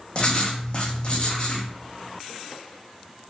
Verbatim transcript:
(no speech)